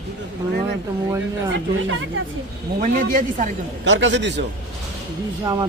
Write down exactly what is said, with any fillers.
Mobile নিয়ে দিয়ে this আরেকজন। কার কাছে দিছো? দিছে আমার